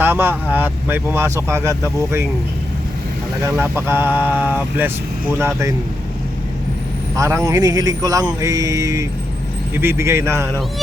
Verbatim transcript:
Tama at may pumasok agad na booking. Talagang napaka-bless po natin. Parang hinihiling ko lang ay ibibigay na ano.